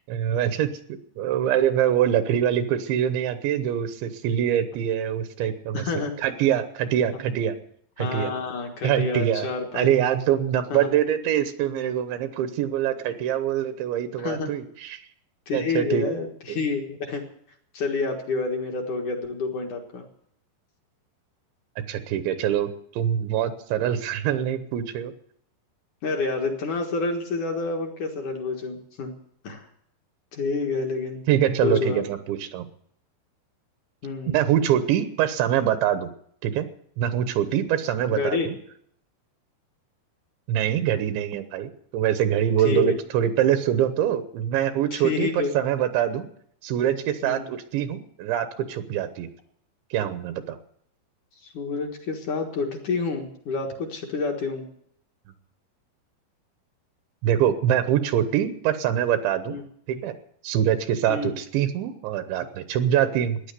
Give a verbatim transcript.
अ, अच्छा अ, अरे मैं वो लकड़ी वाली कुर्सी जो नहीं आती है जो उससे सिली रहती है उस टाइप का मैं सोच खटिया खटिया खटिया खटिया हाँ खटिया खटिया। अरे चारपाई। यार तुम नंबर दे देते इस पे मेरे को, मैंने कुर्सी बोला खटिया बोल देते, वही तो बात हुई। अच्छा ठीक है ठीक। ठीक है। चलिए आपकी बारी, मेरा तो हो गया, दो दो पॉइंट आपका। अच्छा ठीक है चलो, तुम बहुत सरल सरल नहीं पूछे हो। अरे यार इतना सरल से ज्यादा और क्या सरल पूछूं। ठीक है लेकिन ठीक है चलो, पूछो ठीक है आप। मैं पूछता हूँ। हम्म। मैं हूँ छोटी पर समय बता दूं, ठीक है। मैं हूँ छोटी पर समय बता घड़ी। दूं। नहीं घड़ी नहीं है भाई, तुम ऐसे घड़ी बोल दोगे तो ठीक। थोड़ी, पहले सुनो तो। मैं हूँ छोटी ठीक पर है। समय बता दूं, सूरज के साथ हाँ। उठती हूँ, रात को छुप जाती हूँ। क्या हूं मैं बताओ। सूरज के साथ उठती हूँ, रात को छिप जाती हूँ। देखो मैं हूँ छोटी पर समय बता दूं, हम्म। ठीक है। सूरज के साथ हम्म। उठती हूँ और रात में छुप जाती हूँ।